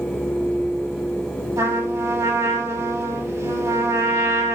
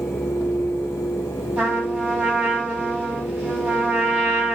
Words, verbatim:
(no speech)